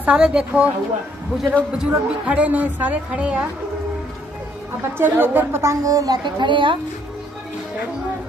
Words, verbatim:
सारे देखो बुजुर्ग बुजुर्ग भी खड़े ने, सारे खड़े हैं, बच्चे भी उधर पतंग लेके खड़े हैं।